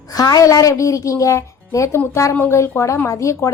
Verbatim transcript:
Hi, எல்லாரும் எப்படி இருக்கீங்க? நேற்று முத்தாரம்மன் கோயில் கூட மதிய கூட